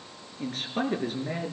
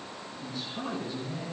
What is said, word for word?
In spite of his mad